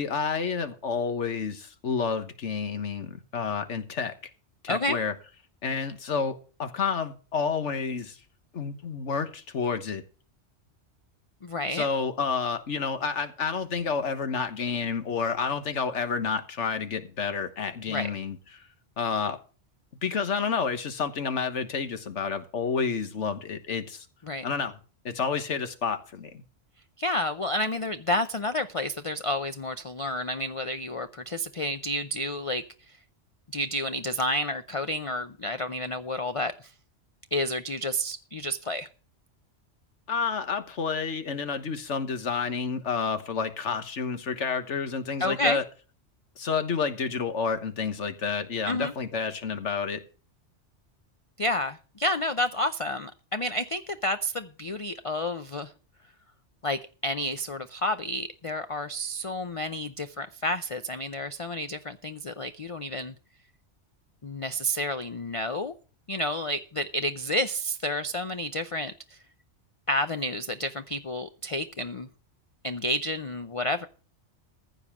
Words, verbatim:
I have always loved gaming uh, and tech, Okay. techware. And so I've kind of always w- worked towards it. Right. So, uh, you know, I, I I don't think I'll ever not game, or I don't think I'll ever not try to get better at Right. gaming. Uh, because I don't know, it's just something I'm advantageous about. I've always loved it. It's, I Right. don't know, it's always hit a spot for me. Yeah, well, and I mean, there that's another place that there's always more to learn. I mean, whether you are participating, do you do like do you do any design or coding, or I don't even know what all that is, or do you just you just play? Uh, I play and then I do some designing uh, for like costumes for characters and things like Okay. that. So I do like digital art and things like that. Yeah, I'm Mhm. definitely passionate about it. Yeah. Yeah, no, that's awesome. I mean, I think that that's the beauty of like any sort of hobby. There are so many different facets. I mean, there are so many different things that like you don't even necessarily know, you know, like that it exists. There are so many different avenues that different people take and engage in and whatever.